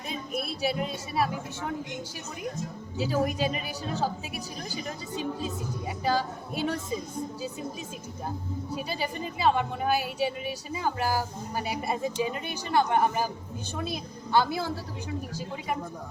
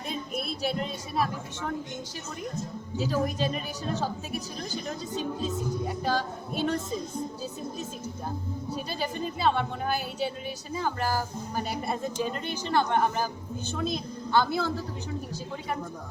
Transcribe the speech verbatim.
এই জেনারেশনে আমি ভীষণ হিংসে করি, যেটা ওই জেনারেশনে সব থেকে ছিল সেটা হচ্ছে সিম্পলিসিটি, একটা ইনোসেন্স, যে সিম্পলিসিটিটা সেটা ডেফিনেটলি আমার মনে হয় এই জেনারেশনে আমরা মানে একটা অ্যাজ এ জেনারেশন আমরা আমরা ভীষণই আমি অন্তত ভীষণ হিংসে করি। কারণ